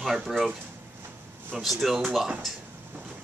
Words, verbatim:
Heart broke, but I'm still locked.